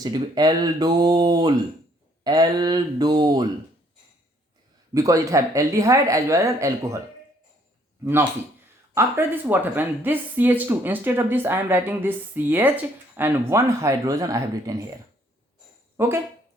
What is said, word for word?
It will be aldol, aldol, because it had aldehyde as well as alcohol. Now see, after this what happened, this C H two, instead of this I am writing this C H and one hydrogen I have written here. Okay,